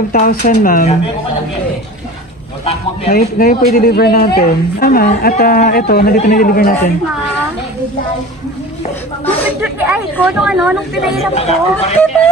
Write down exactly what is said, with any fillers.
five thousand ma'am. Ngayon, ngayon po i-deliver natin. Tama. At uh, ito, nandito na i-deliver natin. Ay, ko nung ano, nung pinahirap ko.